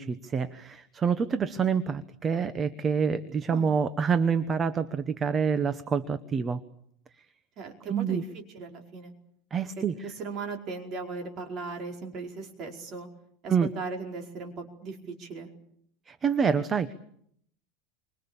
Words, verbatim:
cizie. Sono tutte persone empatiche e che, diciamo, hanno imparato a praticare l'ascolto attivo. Cioè, che è molto Quindi difficile alla fine, eh perché sì. l'essere umano tende a volere parlare sempre di se stesso e Mh. ascoltare tende a essere un po' difficile. È vero, sai